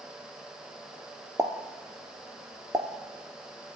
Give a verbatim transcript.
(no speech)